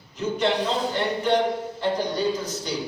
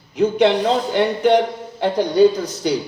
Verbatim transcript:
You cannot enter at a later stage.